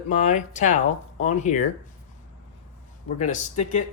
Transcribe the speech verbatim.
my towel on here. We're gonna stick it